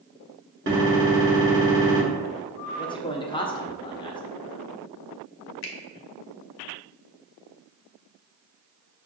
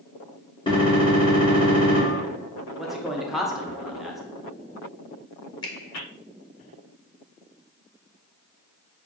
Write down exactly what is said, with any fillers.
What's it going to cost him, if I may ask?